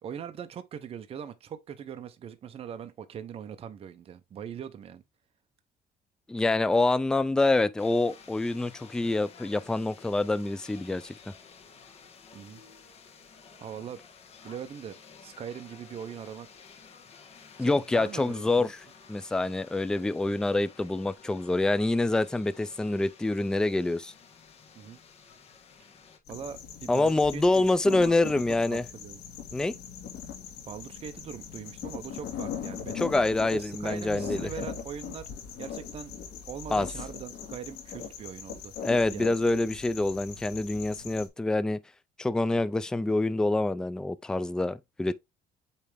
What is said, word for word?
Oyun harbiden çok kötü gözüküyordu ama çok kötü görmesi gözükmesine rağmen o kendini oynatan bir oyundu yani. Bayılıyordum yani. Yani o anlamda evet, o oyunu çok iyi yap yapan noktalardan birisiydi gerçekten. Hı hı. Ha valla bilemedim de Skyrim gibi bir oyun aramak Yok ya, zor mu çok böyle? zor. Mesela hani öyle bir oyun arayıp da bulmak çok zor. Yani yine zaten Bethesda'nın ürettiği ürünlere geliyorsun. Hı hı. Valla bir Ama Baldur's modda Gate duymuştum olmasını ama öneririm çok farklı yani. hatırlıyorum. Ne? Baldur's Gate'i durum, duymuştum ama o da çok farklı yani. Benim Çok ayrı o ayrı, bence Skyrim aynı değil. hissini veren oyunlar gerçekten olmadığı için Az. harbiden Skyrim kült bir oyun oldu Evet, yani. biraz öyle bir şey de oldu. Hani kendi dünyasını yarattı ve hani çok ona yaklaşan bir oyun da olamadı. Hani o tarzda üret